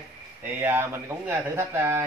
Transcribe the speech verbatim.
thì mình cũng thử thách